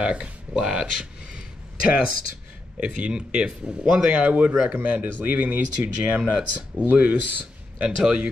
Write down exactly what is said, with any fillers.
back latch test. If you, if one thing I would recommend is leaving these two jam nuts loose until you